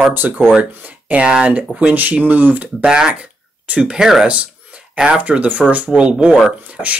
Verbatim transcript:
harpsichord. And when she moved back to Paris after the First World War, she